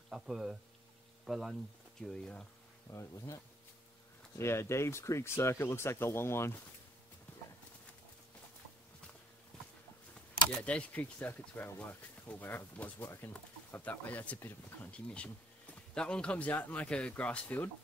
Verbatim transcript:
Upper Bellanduia, right, wasn't it? So yeah, Dave's Creek Circuit looks like the long one. Yeah, yeah Dave's Creek Circuit's where I work, or where I was working up that way. That's a bit of a cunty mission. That one comes out in like a grass field.